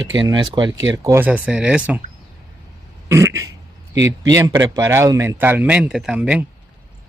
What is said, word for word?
porque no es cualquier cosa hacer eso. Y bien preparados mentalmente también.